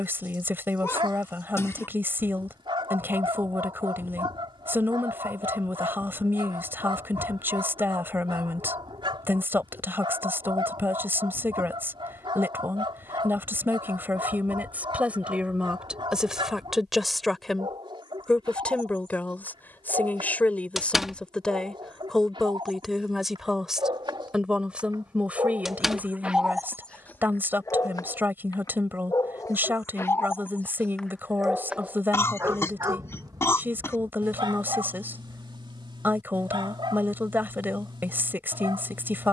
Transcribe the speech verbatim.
closely as if they were forever hermetically sealed, and came forward accordingly. Sir Norman favoured him with a half-amused, half-contemptuous stare for a moment, then stopped at a huckster's stall to purchase some cigarettes, lit one, and after smoking for a few minutes, pleasantly remarked, as if the fact had just struck him, group of timbrel girls, singing shrilly the songs of the day, called boldly to him as he passed, and one of them, more free and easy than the rest, danced up to him, striking her timbrel, and shouting rather than singing the chorus of the then popular ditty. She is called the Little Narcissus. I called her my Little Daffodil, sixteen sixty-five.